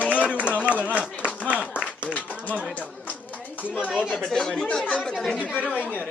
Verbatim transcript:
சும்மா நோட்ல பெட்ட மாதிரி ரெண்டு பேரும் வைங்க.